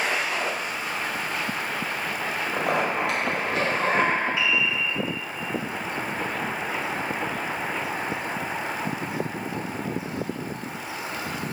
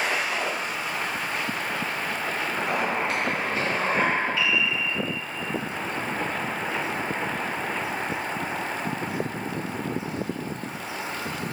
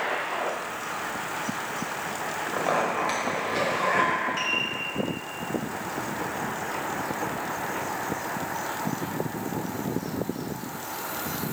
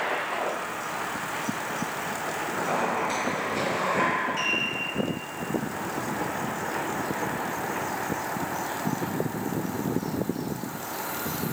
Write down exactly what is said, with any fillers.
(no speech)